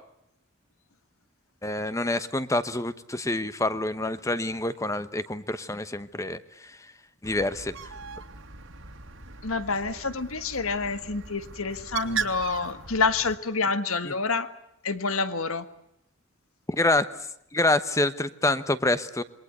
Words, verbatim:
eh, non è scontato, soprattutto se devi farlo in un'altra lingua e con, e con persone sempre diverse. Va bene, è stato un piacere sentirti, Alessandro. Ti lascio al tuo viaggio allora e buon lavoro. Grazie, grazie altrettanto, a presto.